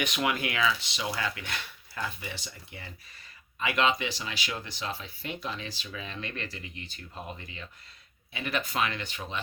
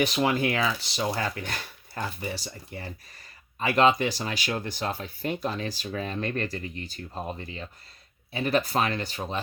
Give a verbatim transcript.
This one here, so happy to have this again. I got this and I showed this off, I think, on Instagram. Maybe I did a YouTube haul video. Ended up finding this for less